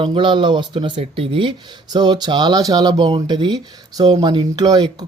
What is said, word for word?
రంగులలో వస్తున్న సెట్ ఇది. సో చాలా చాలా బాగుంటుంది. సో మన ఇంట్లో ఎక్కువ